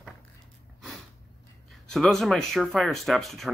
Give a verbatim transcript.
So those are my surefire steps to turn